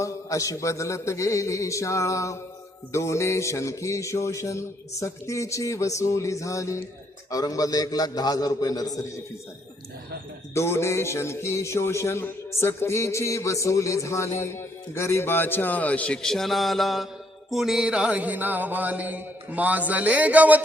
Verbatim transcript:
अशी बदलत गेली शाळा. डोनेशन की शोषण, सक्तीची वसुली झाली. औरंगाबादला एक लाख दहा हजार रुपये नर्सरीची फीस आहे. डोनेशन की शोषण, सक्तीची वसुली झाली. गरिबाच्या शिक्षणाला कुणी राहीना वाली. माजले गवत